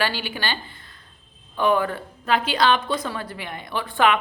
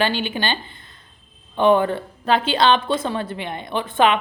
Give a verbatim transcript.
नहीं लिखना है, और ताकि आपको समझ में आए और साफ